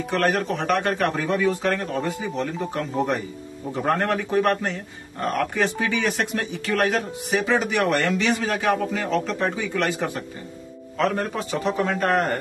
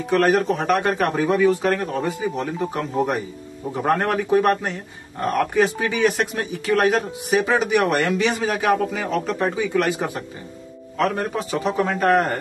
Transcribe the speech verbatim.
Equaliser को हटा करके आप रिवर्ब यूज करेंगे तो ऑब्वियसली वॉल्यूम तो कम होगा ही, वो घबराने वाली कोई बात नहीं है। आपके एसपीडी एसएक्स में इक्वलाइजर सेपरेट दिया हुआ है, एम्बियंस में जाके आप अपने ऑक्टोपैड को इक्वलाइज कर सकते हैं। और मेरे पास चौथा कमेंट आया है